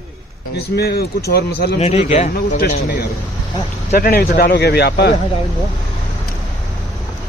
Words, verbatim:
इसमें कुछ और मसाला नहीं, ठीक है, कुछ टेस्ट नहीं आ रहा। चटनी भी तो डालोगे अभी आप?